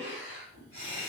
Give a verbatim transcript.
(no speech)